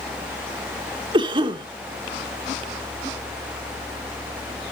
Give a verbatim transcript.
(no speech)